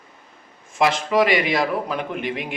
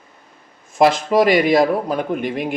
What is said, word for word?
first floor ఏరియాలో మనకు living